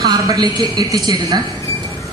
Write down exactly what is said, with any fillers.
ഹാർബറിലേക്ക് എത്തിച്ചേരുന്ന